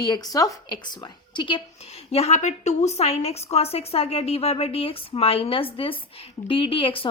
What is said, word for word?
D x of x Y, ठीक है। यहाँ पे to sine x cos x आ गया D Y by D x minus this D D x